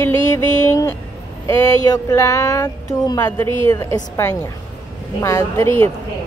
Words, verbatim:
Leaving Eyocla to Madrid, España. Madrid.